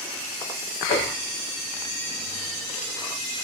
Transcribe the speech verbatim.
(no speech)